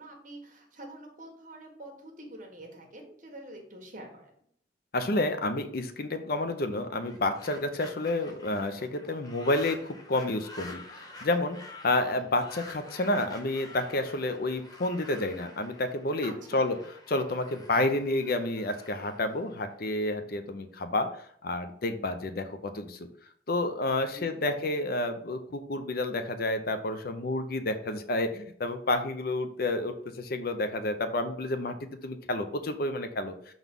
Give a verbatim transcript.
আপনি সাধারণত কোন ধরনের পদ্ধতিগুলো নিয়ে থাকেন সেটা যদি একটু শেয়ার করেন? আসলে আমি স্ক্রিন টাইম কমানোর জন্য আমি বাচ্চার কাছে আসলে আ সেক্ষেত্রে আমি মোবাইলে খুব কম ইউজ করি। যেমন আ অ্যা বাচ্চা খাচ্ছে না, আমি তাকে আসলে ওই ফোন দিতে যাই না। আমি তাকে বলি, আচ্ছা। "চলো, চলো তোমাকে বাইরে নিয়ে গিয়ে আমি আজকে হাঁটাবো। হাঁটিয়ে, হাঁটিয়ে তুমি খাবা। আর দেখবা যে দেখো কত কিছু।" তো আ সে হুম, দেখে আ কুকুর, বিড়াল দেখা যায়, তারপরে সব মুরগি দেখা যায়, তারপর পাখিগুলো উড়তে উড়তেছে সেগুলো দেখা যায়। তারপর আমি বলি যে, "মাটিতে তুমি খেলো, প্রচুর পরিমাণে খেলো।"